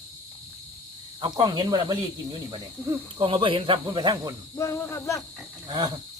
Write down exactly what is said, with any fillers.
เอากล้องเห็นเวลามารีกินอยู่นี่บ่เนี่ยกล้องมาเพื่อเห็นทำพุ่นไปทั้งพุ่นเบิ่งครับเบิ่ง